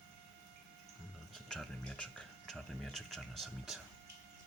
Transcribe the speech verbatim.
No, co czarny mieczek, czarny mieczek, czarna samica.